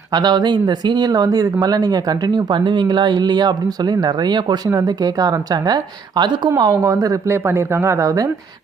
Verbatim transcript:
அதாவது இந்த சீரியலில் வந்து இதுக்கு மேலே நீங்கள் கண்டினியூ பண்ணுவீங்களா இல்லையா அப்படின்னு சொல்லி நிறைய கொஷின் வந்து கேட்க ஆரம்பித்தாங்க. அதுக்கும் அவங்க வந்து ரிப்ளை பண்ணியிருக்காங்க. அதாவது